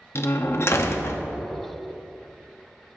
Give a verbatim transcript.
(no speech)